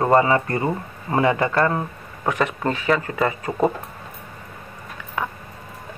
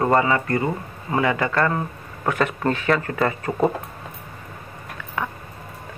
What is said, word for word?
berwarna biru menandakan proses pengisian sudah cukup.